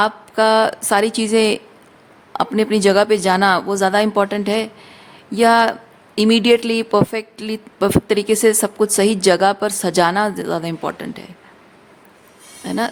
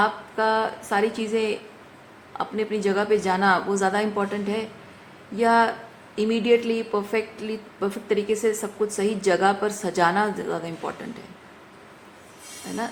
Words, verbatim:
आपका सारी चीज़ें अपनी अपनी जगह पे जाना वो ज़्यादा इम्पॉर्टेंट है, या इमीडिएटली परफेक्टली परफेक्ट तरीके से सब कुछ सही जगह पर सजाना ज़्यादा इम्पॉर्टेंट है, है ना।